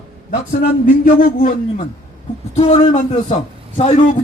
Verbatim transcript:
낙선한 민경욱 의원님은 투어를 만들어서 사이로